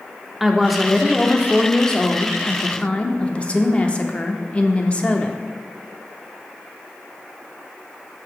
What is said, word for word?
I was a little over four years old at the time of the Sioux Massacre in Minnesota.